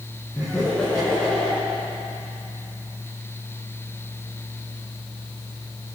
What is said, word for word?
(no speech)